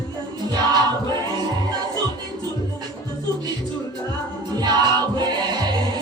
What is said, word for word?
Yahweh.